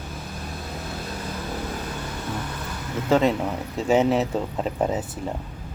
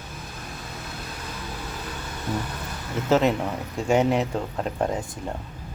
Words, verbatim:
Ito rin, oh, kagaya nito, pare-pares sila.